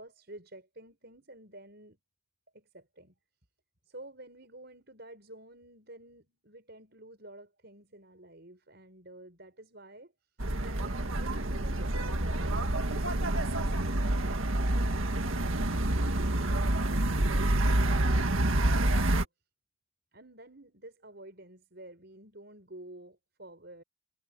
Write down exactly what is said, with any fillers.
first rejecting things and then accepting. So when we go into that zone, then we tend to lose a lot of things in our life, and uh, that is why and then this avoidance where we don't go forward